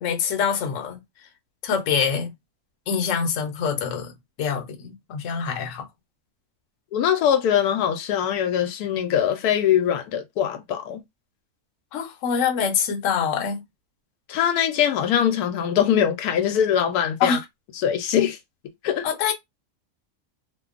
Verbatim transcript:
没吃到什么特别印象深刻的料理，好像还好。我那时候觉得蛮好吃，好像有一个是那个飞鱼软的挂包，啊，我好像没吃到哎、他那间好像常常都没有开，就是老板非常哦随性。哦，但